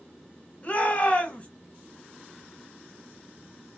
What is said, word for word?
Loose!